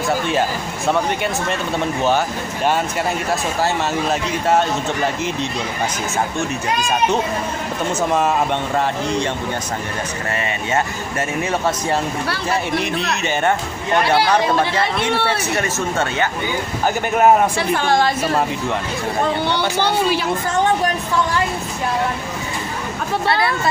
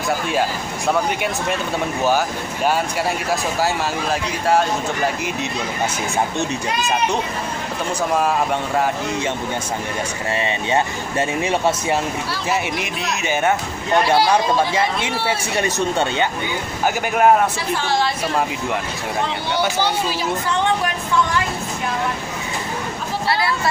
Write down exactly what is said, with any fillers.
Satu ya. Selamat weekend semuanya teman-teman gua. Dan sekarang kita showtime manggung lagi, kita job lagi di dua lokasi. Satu di Jati Satu, ketemu sama Abang Radi yang punya sanggar jazz keren ya. Dan ini lokasi yang berikutnya ini di daerah Kodamar, tempatnya Infeksi Kalisunter ya. Oke baiklah, langsung ditunggu sama biduan. Saudaranya. Berapa sayang? Yang salah, gue yang salahin sialan. Apa badan?